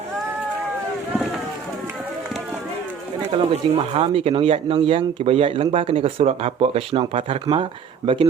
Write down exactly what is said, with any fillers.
cái này kalau kejing mahami cái nong yai nong yang kibayai lang ba cái này cái surat hapok cái senong pathar kma bakin